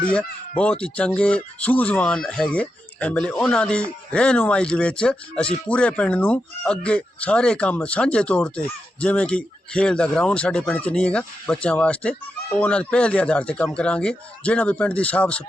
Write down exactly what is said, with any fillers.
ਹੈ ਬਹੁਤ ਹੀ ਚੰਗੇ ਸੂਝਵਾਨ ਹੈਗੇ ਐਮ ਐਲ ਏ। ਉਹਨਾਂ ਦੀ ਰਹਿਨੁਮਾਈ ਦੇ ਵਿੱਚ ਅਸੀਂ ਪੂਰੇ ਪਿੰਡ ਨੂੰ ਅੱਗੇ ਸਾਰੇ ਕੰਮ ਸਾਂਝੇ ਤੌਰ 'ਤੇ, ਜਿਵੇਂ ਕਿ ਖੇਡ ਦਾ ਗਰਾਊਂਡ ਸਾਡੇ ਪਿੰਡ 'ਚ ਨਹੀਂ ਹੈਗਾ ਬੱਚਿਆਂ ਵਾਸਤੇ, ਉਹ ਉਹਨਾਂ ਦੇ ਪਹਿਲ ਦੇ ਆਧਾਰ 'ਤੇ ਕੰਮ ਕਰਾਂਗੇ। ਜਿਹੜਾ ਵੀ ਪਿੰਡ ਦੀ ਸਾਫ਼